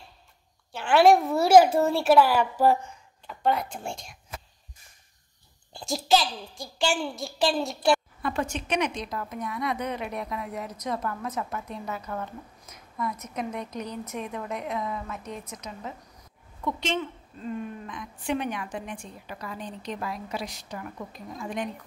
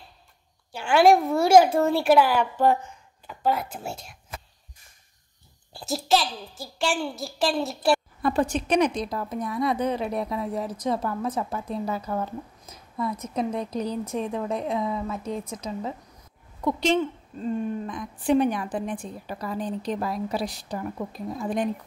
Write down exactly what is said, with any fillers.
ഞാൻ വീഡിയോ തോന്നിക്കടാ. അപ്പോൾ അപ്പോൾ അച്ഛൻ വരിക. ചിക്കൻ ചിക്കൻ ചിക്കൻ ചിക്കൻ അപ്പോൾ ചിക്കൻ എത്തിയിട്ടോ. അപ്പോൾ ഞാനത് റെഡിയാക്കാമെന്ന് വിചാരിച്ചു. അപ്പോൾ അമ്മ ചപ്പാത്തി ഉണ്ടാക്കാൻ പറഞ്ഞു. ചിക്കൻ്റെ ക്ലീൻ ചെയ്ത് ഇവിടെ മാറ്റി വെച്ചിട്ടുണ്ട്. കുക്കിംഗ് മാക്സിമം ഞാൻ തന്നെ ചെയ്യട്ടോ, കാരണം എനിക്ക് ഭയങ്കര ഇഷ്ടമാണ് കുക്കിംഗ്. അതിലെനിക്ക്